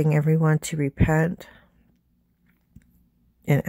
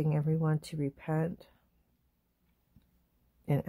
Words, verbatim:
everyone to repent and